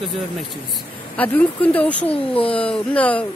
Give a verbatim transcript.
Абүгүнкү күндө ушул мына